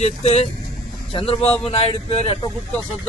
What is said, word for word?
చెప్తే చంద్రబాబు నాయుడు పేరు ఎట్ట గుర్తొస్తుందో